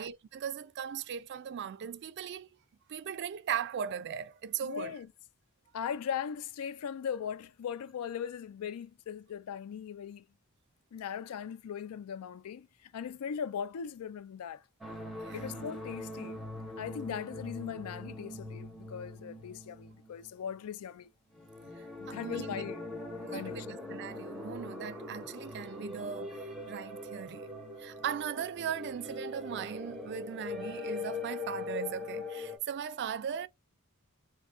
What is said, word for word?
because it comes straight from the mountains. People eat, people drink tap water there. It's so good. Yes. I drank straight from the water waterfall. There was this very uh, tiny, very narrow channel flowing from the mountain, and we filled our bottles from, from that. It was so tasty. I think that is the reason why Maggie tastes so ta- because uh, tastes yummy because the water is yummy. Uh, That was my maybe could be the connection. scenario. No, no, that actually can be the right theory. Another weird incident of mine with Maggie is of my father's. Okay, so my father